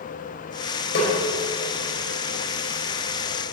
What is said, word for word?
(no speech)